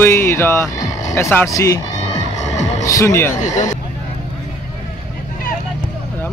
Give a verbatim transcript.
कोही र एसआरसी शून्य।